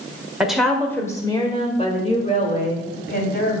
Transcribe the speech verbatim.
A traveler from Smyrna by the new railway, Pandura